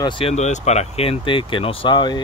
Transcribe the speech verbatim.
Haciendo es para gente que no sabe